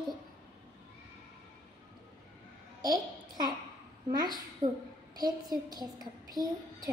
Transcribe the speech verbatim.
egg, cat, mushroom, pencil case, computer.